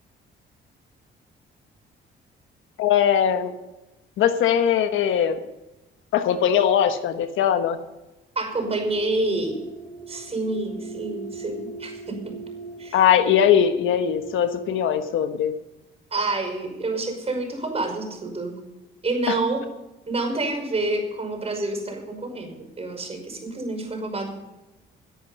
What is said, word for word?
É, você acompanhou o Oscar desse ano? Acompanhei. Sim, sim, sim. Ah, e aí? E aí? Suas opiniões sobre? Ai, eu achei que foi muito roubado tudo. E não, não tem a ver com o Brasil estar concorrendo. Eu achei que simplesmente foi roubado